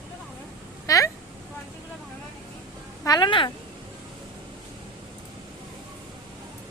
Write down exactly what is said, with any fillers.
হ্যাঁ ভালো না?